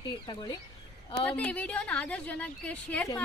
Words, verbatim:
ತಗೊಳ್ಳಿ. ಮತ್ತೆ ಈ ವಿಡಿಯೋನ ಆದಷ್ಟು ಜನಕ್ಕೆ ಶೇರ್